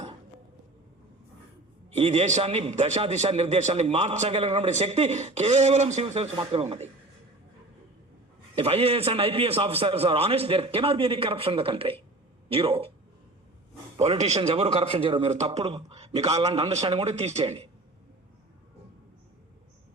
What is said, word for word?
ఈ దేశాన్ని దశా దిశ నిర్దేశాన్ని మార్చగలిగినటువంటి శక్తి కేవలం సివిల్ సర్వీస్ మాత్రమే ఉన్నది. If I A S and I P S officers are honest, there cannot be any corruption in the country. Zero. Politicians ఎవరు corruption చేయరు. మీరు తప్పుడు మీకు అలాంటి అండర్స్టాండింగ్ కూడా తీసేయండి.